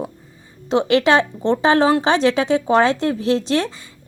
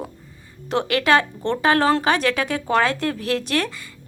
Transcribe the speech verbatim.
তো এটা গোটা লঙ্কা যেটাকে কড়াইতে ভেজে